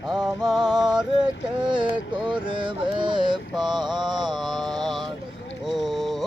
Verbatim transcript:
আমার কে করবে পার ও